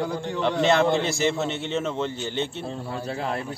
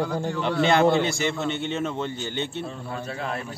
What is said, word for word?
अपने आप के लिए सेफ होने के लिए उन्होंने बोल दिया, लेकिन हर जगह आए